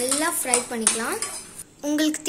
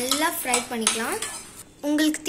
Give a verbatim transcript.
நல்லா ஃப்ரை பண்ணிக்கலாம். உங்களுக்கு